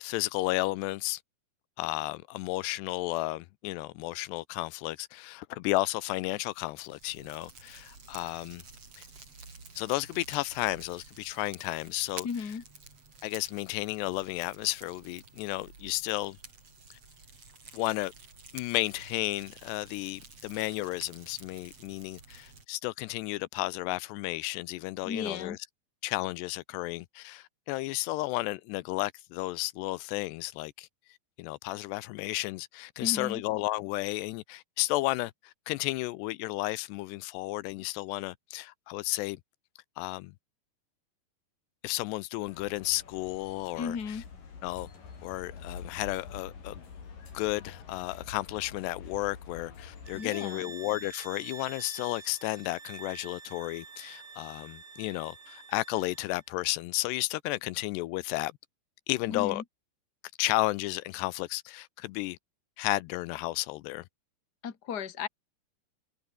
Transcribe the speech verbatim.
physical ailments, um, emotional, um, you know, emotional conflicts, could be also financial conflicts, you know. Um, so those could be tough times. Those could be trying times. So Mhm. I guess maintaining a loving atmosphere would be, you know, you still want to maintain uh, the the mannerisms, me, meaning still continue the positive affirmations, even though you know Yeah. there's challenges occurring. You know, you still don't want to neglect those little things like, you know, positive affirmations can certainly Mhm. go a long way, and you still want to continue with your life moving forward, and you still want to, I would say, um, if someone's doing good in school or Mhm. you know, or um, had a, a, a good uh, accomplishment at work where they're getting Yeah. rewarded for it, you want to still extend that congratulatory, um, you know, accolade to that person. So you're still going to continue with that, even though Mhm. challenges and conflicts could be had during the household there. Of course.